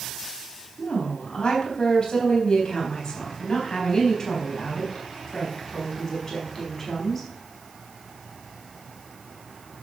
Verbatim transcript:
No, I prefer settling the account myself and not having any trouble about it, Frank told his objecting chums.